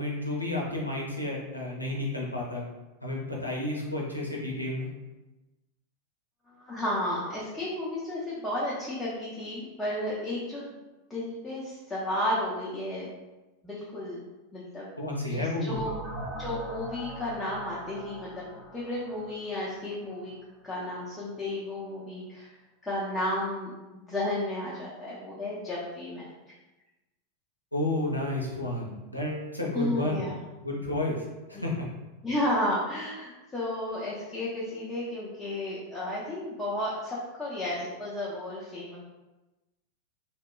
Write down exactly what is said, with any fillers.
में जो भी आपके माइंड से अ, नहीं निकल पाता, हमें बताइए इसको अच्छे से डिटेल में। हाँ, एस्केप मूवीज तो ऐसे बहुत अच्छी लगती थी, पर एक जो दिल पे सवार हो गई है, बिल्कुल, मतलब कौन-सी है जिस वो जो मूवी? जो मूवी का नाम आते ही, मतलब फेवरेट मूवी या एस्केप मूवी का नाम सुनते ही वो मूवी का नाम जहन में आ जाता है, वो है जब we met. Oh! Nice one, that's a good one, या गुड चॉइस। या सो एस्केप इसीलिए क्योंकि आई थिंक बहुत सबको, यार, it was a world famous